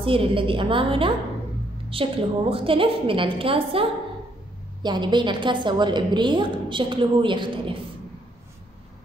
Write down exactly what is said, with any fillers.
يصير الذي أمامنا شكله مختلف من الكاسة، يعني بين الكاسة والإبريق شكله يختلف.